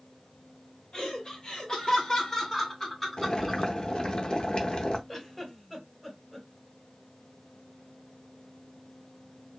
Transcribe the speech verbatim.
(no speech)